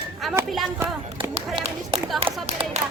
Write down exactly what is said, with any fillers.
ଆମ ପିଲାଙ୍କ ମୁଖରେ ଆମେ ନିଶ୍ଚିନ୍ତ ହସ ଫେରେଇବା।